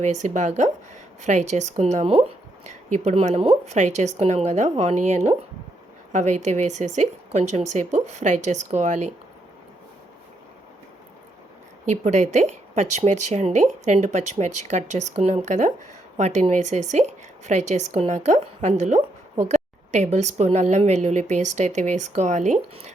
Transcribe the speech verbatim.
వేసి బాగా ఫ్రై చేసుకుందాము. ఇప్పుడు మనము ఫ్రై చేసుకున్నాం కదా ఆనియన్, అవైతే వేసేసి కొంచెం సేపు ఫ్రై చేసుకోవాలి. ఇప్పుడైతే పచ్చిమిర్చి అండి, రెండు పచ్చిమిర్చి కట్ చేసుకున్నాం కదా, వాటిని వేసేసి ఫ్రై చేసుకున్నాక అందులో ఒక టేబుల్ స్పూన్ అల్లం వెల్లుల్లి పేస్ట్ అయితే వేసుకోవాలి.